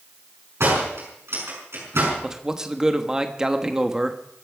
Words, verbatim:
But what's the good of my galloping over